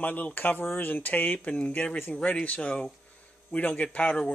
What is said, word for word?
my little covers and tape and get everything ready so we don't get powder